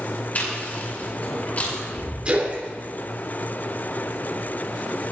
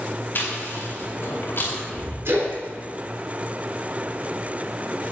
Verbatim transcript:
(no speech)